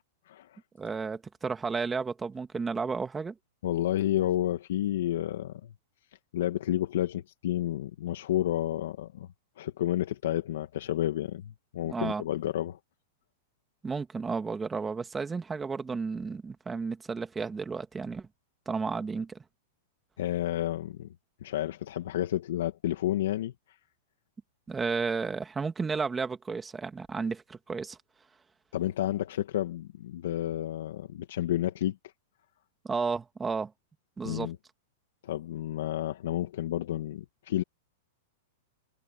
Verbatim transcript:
أه تقترح عليا لعبة؟ طب ممكن نلعبها أو حاجة؟ والله هو في آه، لعبة ليج اوف ليجندز دي مشهورة في الكوميونتي بتاعتنا كشباب يعني. ممكن اه، تبقى تجربها. ممكن اه بجربها، بس عايزين حاجة برضو ن- فاهم نتسلى فيها دلوقتي يعني، طالما قاعدين كده. آه، مش عارف، بتحب حاجات على التليفون يعني؟ أه احنا ممكن نلعب لعبة كويسة، يعني عندي فكرة كويسة. طب انت عندك فكرة ب... بتشامبيونات ليج؟ اه اه، مم. بالظبط. طب ما احنا ممكن برضو ن- في